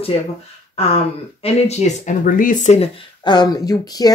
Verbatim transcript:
um energies and releasing um you care